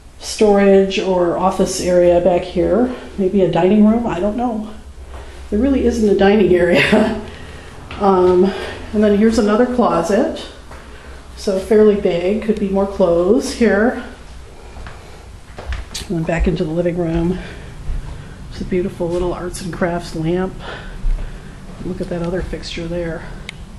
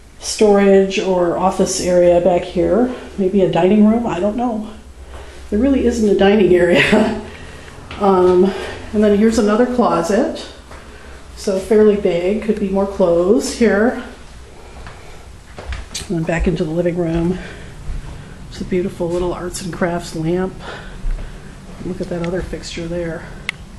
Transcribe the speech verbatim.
storage or office area back here. Maybe a dining room, I don't know. There really isn't a dining area. um, and then here's another closet. So fairly big, could be more clothes here. And then back into the living room. It's a beautiful little arts and crafts lamp. Look at that other fixture there.